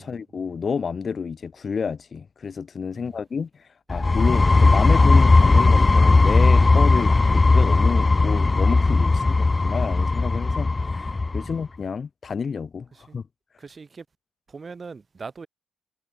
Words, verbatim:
차이고 너 맘대로 이제 굴려야지. 그래서 드는 생각이 아 물론 그 남의 돈을 받는 거는 내 거를 이렇게 들여놓는 것도 너무 큰 놓치는 거구나라는 생각을 해서 요즘은 그냥 다니려고. 그치. 그치 이게 보면은 나도